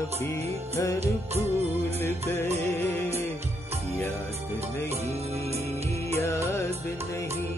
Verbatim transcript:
घर भूल गए, याद नहीं, याद नहीं।